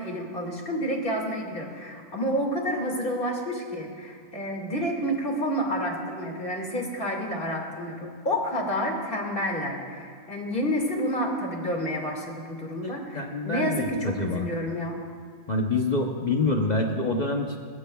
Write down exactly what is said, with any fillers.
elim alışkın, direkt yazmaya gidiyorum. Ama o o kadar hazıra ulaşmış ki e, direkt mikrofonla araştırma yapıyor. Yani ses kaydıyla araştırma yapıyor. O kadar tembeller. Yani yeni nesil buna tabii dönmeye başladı bu durumda. Yani ne yazık ki çok acaba üzülüyorum ya. Hani biz de bilmiyorum, belki de o dönem